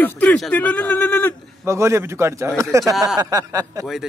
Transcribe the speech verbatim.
Bagaimana baju kaca? Woi